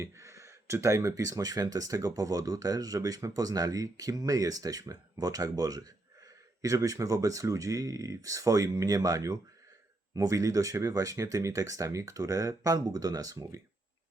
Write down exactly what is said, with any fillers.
Czytajmy Pismo Święte z tego powodu też, żebyśmy poznali, kim my jesteśmy w oczach Bożych. I żebyśmy wobec ludzi i w swoim mniemaniu mówili do siebie właśnie tymi tekstami, które Pan Bóg do nas mówi.